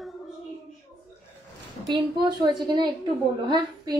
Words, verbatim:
পিম্পোস হয়েছে কিনা একটু বলো হ্যাঁ।